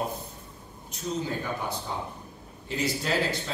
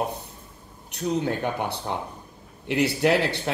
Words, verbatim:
of two megapascal. It is then expanded